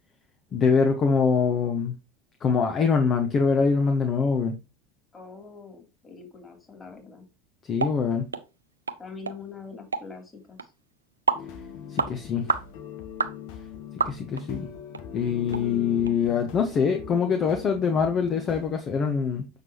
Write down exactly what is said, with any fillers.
de ver como, como Iron Man. Quiero ver a Iron Man de nuevo, weón. Oh, peliculaza, la verdad. Sí, weón. También es una de las clásicas. Sí que sí. Sí que sí que sí. Y no sé, como que todas esas de Marvel de esa época eran